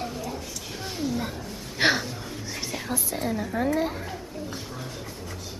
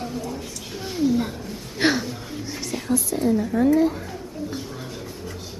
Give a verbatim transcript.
Ser ser an